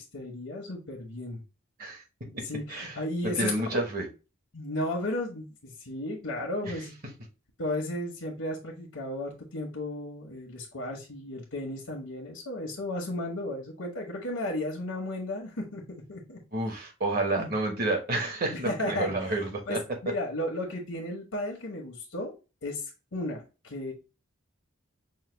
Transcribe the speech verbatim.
te iría súper bien. Sí, ahí Me eso tienes es mucha como, fe. no, pero sí, claro, pues tú a veces siempre has practicado harto tiempo el squash y el tenis también, eso, eso va sumando, eso cuenta, creo que me darías una muenda. Uf, ojalá, no mentira, no creo la Pues verdad. mira, lo, lo que tiene el pádel que me gustó es una, que